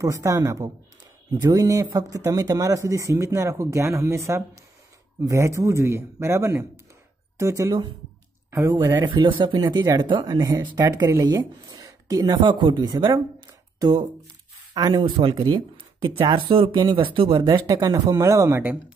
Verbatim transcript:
પ્રોત્સાહન આપો. જોઈને ફક્ત તમે તમારા સુધી સીમિત ના રાખો, જ્ઞાન હંમેશા વહેંચવું જોઈએ, બરાબર ને. તો ચલો હવે હું વધારે ફિલોસોફી નથી જાણતો અને સ્ટાર્ટ કરી લઈએ કે નફા ખોટ વિશે, બરાબર. તો આને હું સોલ્વ કરીએ કે ચારસો રૂપિયાની વસ્તુ પર દસ ટકા નફો મેળવવા માટે